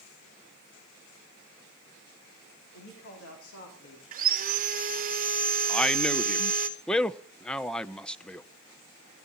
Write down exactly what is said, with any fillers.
And he called out softly. I know him. Well, now I must be off.